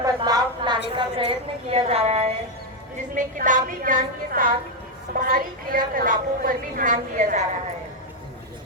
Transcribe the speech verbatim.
बदलाव लाने का प्रयत्न किया जा रहा है, जिसमें किताबी ज्ञान के साथ बाहरी क्रियाकलापों पर भी ध्यान दिया जा रहा है।